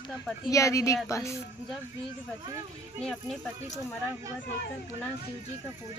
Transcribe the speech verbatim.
उसका पति या दीदी के पास जब वीरवती ने अपने पति को मरा हुआ देखकर पुनः शिव जी का पूजा